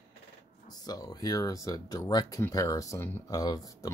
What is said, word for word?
So here's a direct comparison of the